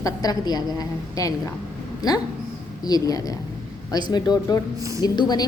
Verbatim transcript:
पत्रक दिया गया है टेन ग्राम ना, ये दिया गया है और इसमें डॉट डॉट बिंदु बने